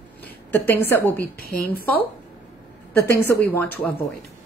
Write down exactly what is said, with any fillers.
the things that will be painful, the things that we want to avoid.